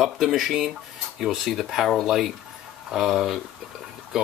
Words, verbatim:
up the machine, you will see the power light uh,